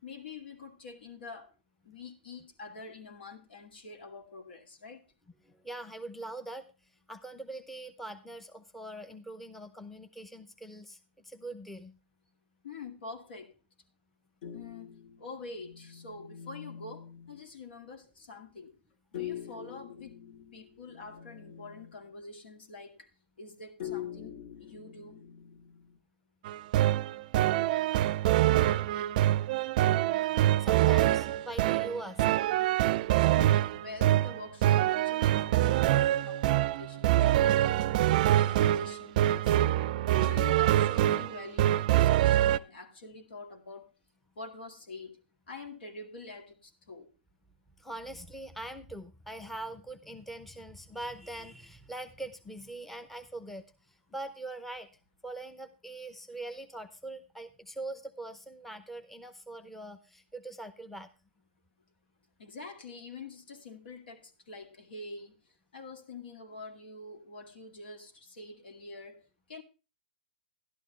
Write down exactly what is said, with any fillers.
Maybe we could check in the we each other in a month and share our progress, right? Yeah, I would love that. Accountability partners for improving our communication skills. It's a good deal. Hmm, perfect. Hmm. Oh wait, so before you go, I just remembered something. Do you follow up with people after an important conversations? Like, is that something you do? Sometimes, why do you ask? Well, the workshop actually emphasized how communication is a decision making. So it was so valuable discussion and actually thought about what was said. I am terrible at it though. Honestly, I am too. I have good intentions, but then life gets busy and I forget. But you are right. Following up is really thoughtful. I, it shows the person mattered enough for your you to circle back. Exactly, even just a simple text like, hey, I was thinking about you, what you just said earlier, can